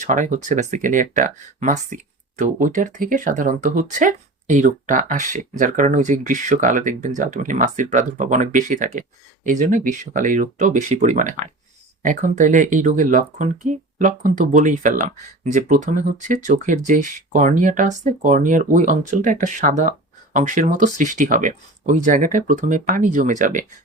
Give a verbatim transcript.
ছড়াই হচ্ছে বেসিক্যালি একটা মাছি, তো ওইটার থেকে সাধারণত হচ্ছে এই রোগটা আসে, যার কারণে ওই যে গ্রীষ্মকালে দেখবেন যে আলটিমেটলি মাছির প্রাদুর্ভাব অনেক বেশি থাকে, এই জন্য গ্রীষ্মকালে এই রোগটাও বেশি পরিমাণে হয়। এখন তাইলে এই রোগের লক্ষণ কি? লক্ষণ তো বলেই ফেললাম যে প্রথমে হচ্ছে চোখের যে কর্নিয়াটা আছে, কর্নিয়ার ওই অঞ্চলটা একটা সাদা অংশের মতো সৃষ্টি হবে, ওই জায়গাটায় প্রথমে পানি জমে যাবে,